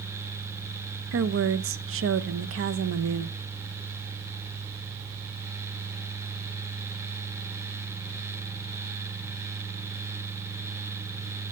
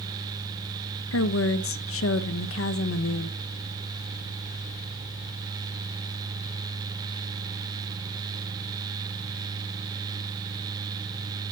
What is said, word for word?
Her words showed him the chasm anew.